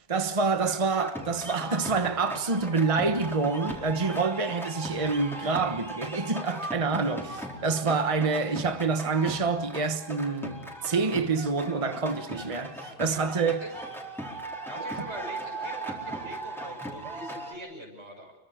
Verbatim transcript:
Das war, das war, das war, das war eine absolute Beleidigung. Gene Roddenberry hätte sich im Graben gedreht. Keine Ahnung. Das war eine, ich habe mir das angeschaut, die ersten zehn Episoden, und dann konnte ich nicht mehr. Das hatte...